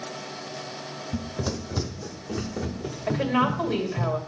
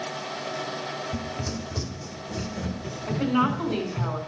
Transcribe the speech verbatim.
I could not believe how